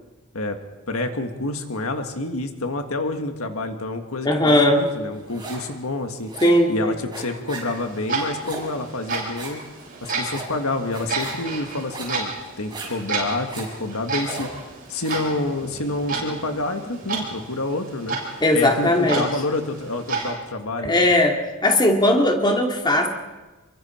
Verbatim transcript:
é, pré-concurso com ela, assim, e estão até hoje no trabalho, então é uma coisa que uhum. né, um concurso bom, assim. Sim. E ela, tipo, sempre cobrava bem, mas como ela fazia bem, as pessoas pagavam. E ela sempre falou assim, não, tem que cobrar, tem que cobrar bem. Se, se, não, se, não, se não pagar, então não, procura outro, né? Exatamente. Tem que dar valor ao teu, ao teu próprio trabalho. É, assim, quando, quando eu faço